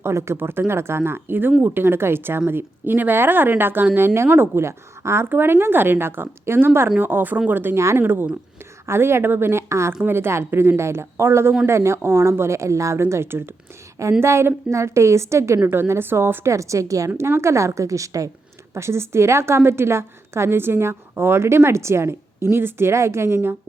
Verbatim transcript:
ഒലക്ക് പുറത്തും കിടക്കാമെന്നാ. ഇതും കൂട്ടി ഇങ്ങോട്ട് കഴിച്ചാൽ മതി. ഇനി വേറെ കറി ഉണ്ടാക്കാനൊന്നും എന്നെ കൊണ്ട് ഒക്കില്ല. ആർക്ക് വേണമെങ്കിലും കറി ഉണ്ടാക്കാം എന്നും പറഞ്ഞു ഓഫറും കൊടുത്ത് ഞാൻ ഇങ്ങോട്ട് പോന്നു. അത് കേട്ടപ്പോൾ പിന്നെ ആർക്കും വലിയ താല്പര്യമൊന്നും ഉണ്ടായില്ല. ഉള്ളതും കൊണ്ട് തന്നെ ഓണം പോലെ എല്ലാവരും കഴിച്ചു കൊടുത്തു. എന്തായാലും നല്ല ടേസ്റ്റൊക്കെ ഉണ്ട് കേട്ടോ. നല്ല സോഫ്റ്റ് ഇറച്ചിയൊക്കെയാണ്. ഞങ്ങൾക്ക് എല്ലാവർക്കൊക്കെ ഇഷ്ടമായി. പക്ഷെ ഇത് സ്ഥിരമാക്കാൻ പറ്റില്ല. കാരണം എന്ന് വെച്ച് കഴിഞ്ഞാൽ ഓൾറെഡി മടിച്ചതാണ്. ഇനി ഇത് സ്ഥിരമായി കഴിഞ്ഞ് കഴിഞ്ഞാൽ